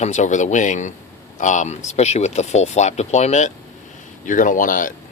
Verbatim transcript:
comes over the wing, um, especially with the full flap deployment, you're going to want to